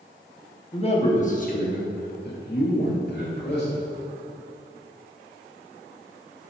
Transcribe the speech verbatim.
Remember, Missus Reagan, that you weren't then president.